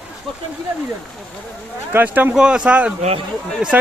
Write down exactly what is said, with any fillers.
custom को